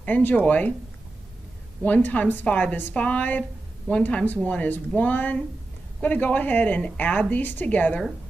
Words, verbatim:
and joy. one times five is five. one times one is one. I'm going to go ahead and add these together.